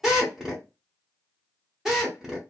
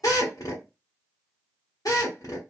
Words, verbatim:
(no speech)